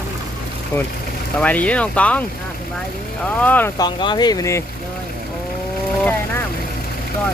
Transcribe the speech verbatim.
คุณสบายดีน้องตองสบายดีอ๋อน้องตองก็มาพี่มานี่โอ้ใช่น้ำ